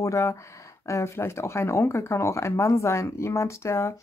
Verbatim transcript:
oder äh, vielleicht auch ein Onkel, kann auch ein Mann sein. Jemand, der